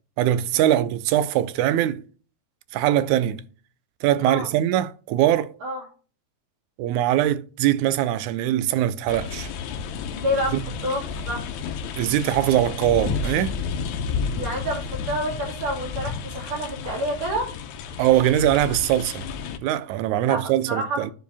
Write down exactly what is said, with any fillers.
بعد ما تتسلق وتتصفى وتتعمل في حلة تانية، تلات معالق اه. سمنة كبار، اه. ومعلقة زيت مثلا عشان ايه السمنة ما تتحرقش. ازاي بقى بتحطهم صح؟ الزيت يحافظ على القوام ايه. يعني انت بتحطها وانت لسه وانت رايح تسخنها في التقلية كده؟ اه، وجنازي عليها بالصلصة. لا انا بعملها لا بصلصة الصراحة، بالتقل.